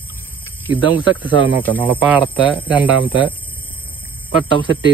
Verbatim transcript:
ഇത് നമുക്ക് സക്സസ് ആവും നോക്കാം. നമ്മളെ പാടത്തെ രണ്ടാമത്തെ പട്ടം സെറ്റ് ചെയ്ത്